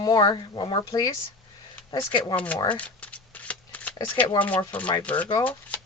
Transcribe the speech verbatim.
more. One more, please. Let's get one more. Let's get one more for my Virgo.